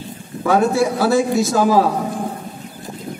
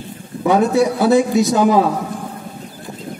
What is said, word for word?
भारतले अनेक दिशामा